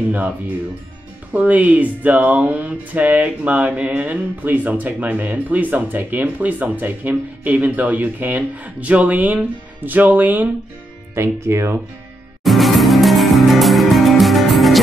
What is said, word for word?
of you. Please don't take my man. Please don't take my man. Please don't take him. Please don't take him, even though you can. Jolene, Jolene, thank you.